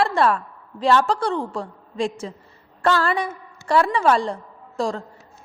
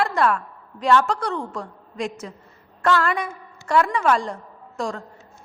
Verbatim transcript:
ਦਾ ਵਿਆਪਕ ਰੂਪ ਵਿੱਚ ਕਾਣ ਕਰਨ ਵੱਲ ਤੁਰ